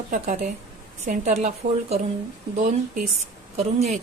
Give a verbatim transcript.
प्रकारे सेंटरला फोल्ड करून दोन पीस करून घ्यायचे।